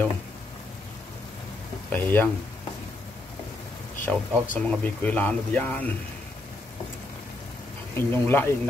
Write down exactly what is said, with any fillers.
Pahiyang. Shout out sa mga Bicolano diyan. Inyong laing